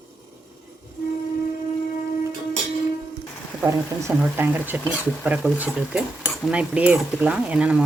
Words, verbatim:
பாருங்கள் ஃப்ரெண்ட்ஸ், என்னோடய டேங்கர் சட்னி சூப்பராக கொதிச்சுட்ருக்கு. நம்ம இப்படியே எடுத்துக்கலாம். ஏன்னா நம்ம